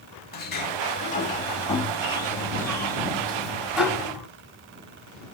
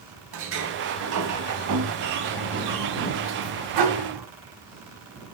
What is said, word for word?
(no speech)